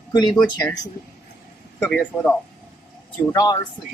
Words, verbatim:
哥林多前书特别说到九章二十四节，